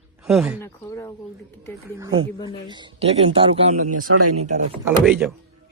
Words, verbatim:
હું હે ખવડાવ કોક દી ટેકડી મેગી બનાવી ટેકડી તારું કામ નથી સડાઈ નહીં તારા હાલો બેહી જાવ